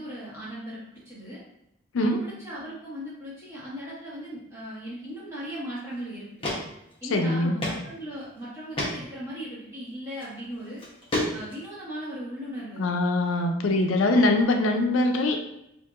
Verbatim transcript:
ஒரு நண்பர புடிச்சது. அ ம். புடிச்சு அவருக்கும் வந்து புடிச்சு அந்த இடத்துல வந்து அ எனக்கு இன்னும் நெறைய மாற்றங்கள் ஏற்பட்டுச்சு. என்னடா சரிங்க. மற்றவங்கள மற்றவங்க கிட்ட இருக்கிற மாரி இவர்கிட்ட இல்ல அப்படின்னு ஒரு அ வினோதமான ஒரு உள்ளுணர்வு ஆ அது. புரியுது. அதாவது நண்பர் நண்பர்கள்